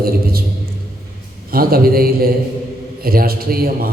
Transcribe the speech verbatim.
അവതരിപ്പിച്ചു. ആ കവിതയിൽ രാഷ്ട്രീയ